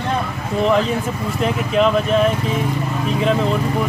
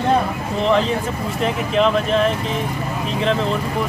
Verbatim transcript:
तो आइए इनसे पूछते हैं कि क्या वजह है कि ढींगरा में और भी बहुत